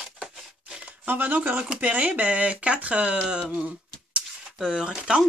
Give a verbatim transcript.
On va donc récupérer ben, quatre euh, euh, rectangles.